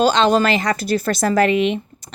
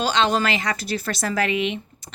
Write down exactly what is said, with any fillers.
album I have to do for somebody.